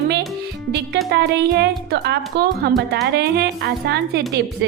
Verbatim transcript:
में दिक्कत आ रही है तो आपको हम बता रहे हैं आसान से टिप्स